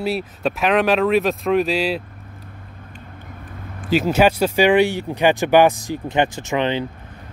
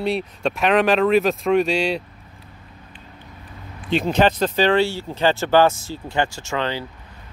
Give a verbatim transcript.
me, the Parramatta River through there. You can catch the ferry, you can catch a bus, you can catch a train.